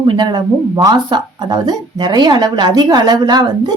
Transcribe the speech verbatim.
மின்னலமும் மாசா, அதாவது நிறைய அளவுல அதிக அளவுல வந்து